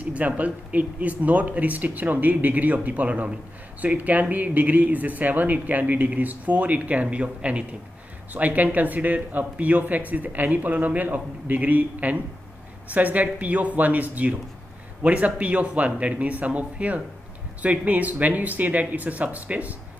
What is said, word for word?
example, it is not restriction on the degree of the polynomial. So it can be degree is a seven, it can be degree is four, it can be of anything. So I can consider a p of x is any polynomial of degree n such that p of one is zero. What is a p of one? That means sum of here. So it means when you say that it's a subspace,